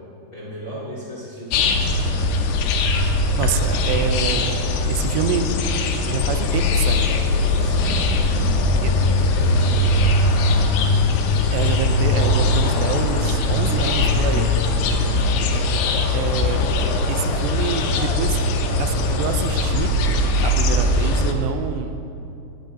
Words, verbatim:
Nossa, é... esse filme já faz tempo que saiu. É, já deve ter, é, já tem uns dez, onze anos por aí. É, esse filme, depois assim, eu assisti a primeira vez, eu não,